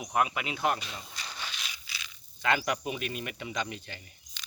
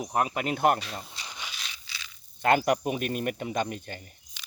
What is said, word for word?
ของปลานิ่นท่องพี่น้องสารปรับปรุงดินนี่เม็ดดำๆอีกใจนี่